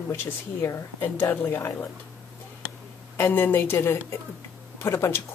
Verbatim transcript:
which is here, and Dudley Island. And then they did a, put a bunch of